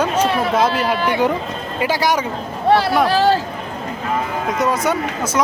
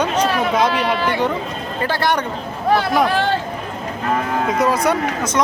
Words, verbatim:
শুকনো গাভী হাড্ডি গরু। এটা কার আপনার দেখতে পাচ্ছেন। আসসালাম